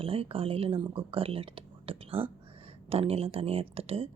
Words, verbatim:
தேவையில்லை. காலையில் நம்ம குக்கரில் எடுத்து போட்டுக்கலாம். தண்ணியெல்லாம் தனியாக எடுத்துகிட்டு